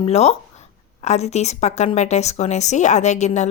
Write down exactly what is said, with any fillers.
లో అది తీసి పక్కన పెట్టేసుకొనేసి అదే గిన్నెలో